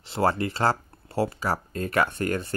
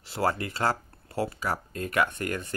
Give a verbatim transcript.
สวัสดีครับพบกับเอกะ ซี เอ็น ซี